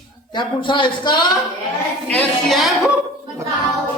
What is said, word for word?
क्या पूछ रहा है इसका? एस एफ बताओ।